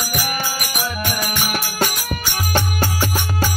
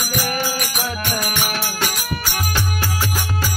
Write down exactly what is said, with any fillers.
(no speech)